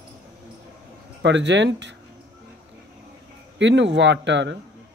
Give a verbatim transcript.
present in water